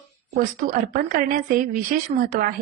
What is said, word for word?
वस्तू अर्पण करण्याचे विशेष महत्त्व आहे.